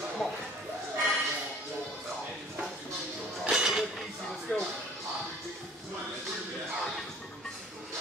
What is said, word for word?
Let's go.